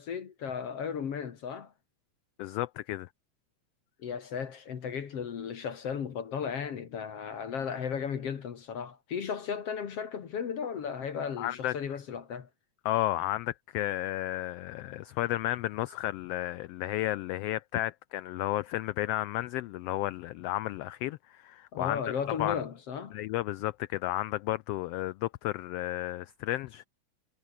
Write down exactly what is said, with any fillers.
نسيت آه، ايرون مان صح؟ بالظبط كده. يا ساتر، انت جيت لل- للشخصية المفضلة يعني ده. لا لا، هيبقى جامد جدا الصراحة. في شخصيات تانية مشاركة في الفيلم ده ولا هيبقى الشخصية دي عندك بس لوحدها؟ اه عندك آه، سبايدر مان بالنسخة ال- اللي هي اللي هي بتاعت كان اللي هو الفيلم بعيد عن المنزل اللي هو ال- العمل الأخير. اه، اللي وعندك هو توم طبعا. هولاند صح؟ أيوه بالظبط كده. عندك برضو آه، دكتور آه، سترينج.